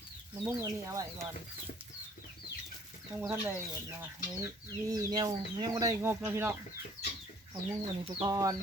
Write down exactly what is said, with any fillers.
น้ำมุ้งอันนี้เอาไว้ก่อนต้องมาท่านใดนะนี่นี่แนวยังไม่ได้งบนะพี่น้องน้ำมุ้งอันนี้ไปก่อน